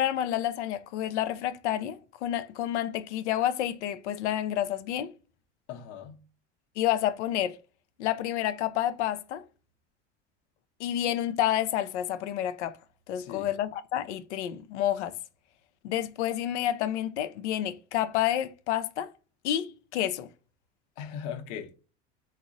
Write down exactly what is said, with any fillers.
armar la lasaña, coges la refractaria con, a- con mantequilla o aceite, pues la engrasas bien Ajá. y vas a poner la primera capa de pasta y bien untada de salsa esa primera capa. Entonces coges Sí. la salsa y trin, mojas. Después inmediatamente viene capa de pasta y queso. Ok.